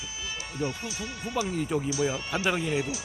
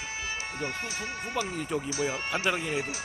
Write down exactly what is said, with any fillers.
저 후, 후, 후방이 저기 뭐야 반다랑이 애들